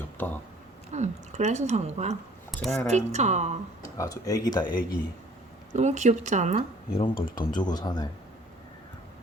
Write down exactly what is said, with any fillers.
귀엽다. 응, 그래서 산 거야. 짜란. 스티커. 아주 애기다 애기. 너무 귀엽지 않아? 이런 걸 돈 주고 사네.